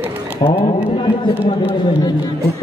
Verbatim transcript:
और इतना ही चकमा देने में